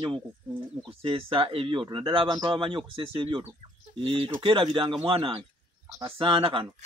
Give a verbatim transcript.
mu kuseesa ebyoto naddala abantu abamanyi okuseesa ebyoto eh tokeerabiranga mwanange akasaana kano